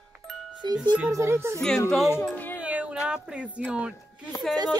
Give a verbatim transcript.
Sí, sí, parcerita. Siento una presión que ustedes no